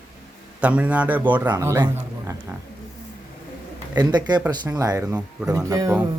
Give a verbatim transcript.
Tamil Nadu border ആണല്ലേ? എന്തൊക്കെ പ്രശ്നങ്ങളായിരുന്നു ഇവിടെ വന്നപ്പോൾ?